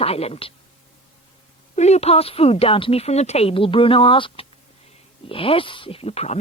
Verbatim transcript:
silent. "Will you pass food down to me from the table?" Bruno asked. "Yes, if you promise."